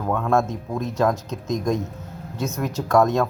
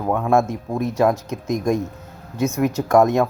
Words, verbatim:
ਵਾਹਨਾਂ ਦੀ ਪੂਰੀ ਜਾਂਚ ਕੀਤੀ ਗਈ, ਜਿਸ ਵਿੱਚ ਕਾਲੀਆਂ